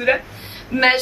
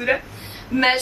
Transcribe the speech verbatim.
mas